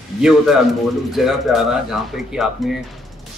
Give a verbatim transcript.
ये होता है अनमोल, उस जगह पे आना जहाँ पे कि आपने